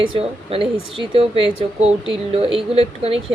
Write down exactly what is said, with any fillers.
পেয়েছো, মানে হিস্ট্রিতেও পেয়েছো, কৌটিল্য, এইগুলো একটুখানি